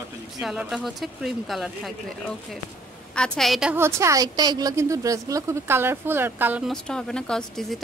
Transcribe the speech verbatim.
সালোয়ারটা হচ্ছে cream colour থাকবে। ওকে আচ্ছা, এটা হচ্ছে আরেকটা, এগুলো কিন্তু ড্রেসগুলো খুবই কালারফুল আর কালার নষ্ট হবে না, কজ ডিজিটাল